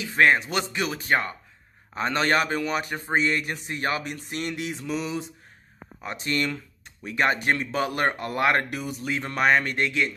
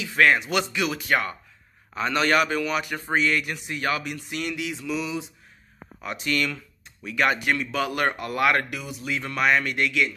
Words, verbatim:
Fans, what's good with y'all? I know y'all been watching free agency. Y'all been seeing these moves. Our team, we got Jimmy Butler. A lot of dudes leaving Miami. They getting